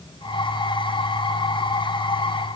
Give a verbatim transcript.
(no speech)